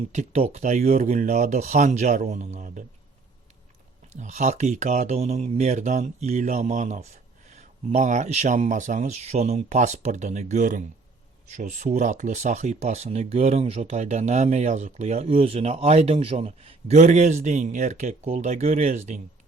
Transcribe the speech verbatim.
TikTok'ta yörgünlü adı Hancar onun adı. Hakiki adı onun Merdan İlamanov. Bana işanmasanız şonun pasportunu görün. Şu suratlı sahipasını görün. Şu tayda näme yazıklı ya özüne aydın şonu. Görgezdin erkek kolda görgezdin.